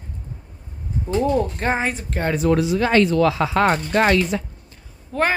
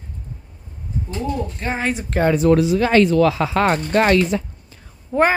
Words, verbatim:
Oh guys, guys, what is guys? Wahaha guys. Wow.